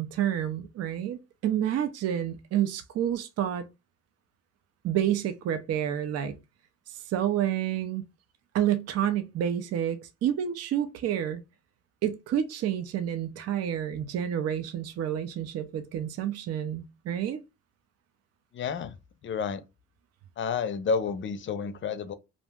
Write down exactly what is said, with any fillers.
term, right? Imagine if schools taught basic repair like sewing, electronic basics, even shoe care. It could change an entire generation's relationship with consumption, right? Yeah, you're right. Ah, that would be so incredible.